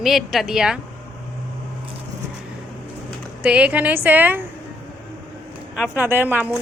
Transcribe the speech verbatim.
মেয়েরটা দিয়া। তো এখানে হইছে আপনাদের মামুন